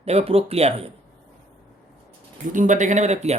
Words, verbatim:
দেখবে পুরো ক্লিয়ার হয়ে যাবে। দু তিনবার দেখে নেবে, ক্লিয়ার।